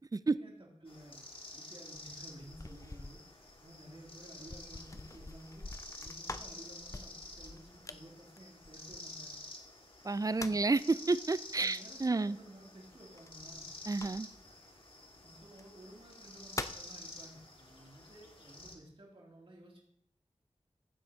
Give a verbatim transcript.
"ஏங்க தப்பில்ல. ஈஸியா இருக்குங்க" அப்படின்னு சொல்லிட்டு ஆனா நெறைய பேர் அதிகாரமான இடத்துல உள்ளவங்க எனக்கு மட்டும் அதிகாரமான நமக்கு தெரிஞ்சுச்சுன்னா அவ்வளோ கஷ்டம் எனக்கு பேசவே மாட்டாங்க. பாருங்களேன். ஆ ஏன்னா அ. சிலவங்க இந்த மாரி டெஸ்ட் வைப்பாங்களா? ஆஹா. அப்போ ஒரு மார்க் ரெண்டு மார்க் அந்த மாரி தான் அடிப்பாங்க. நான் வந்துட்டு ரொம்ப பெஸ்ட்டா பண்ணணும்லாம் யோசிச்சு